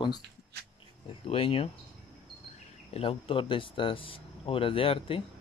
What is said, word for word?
el dueño, el autor de estas obras de arte,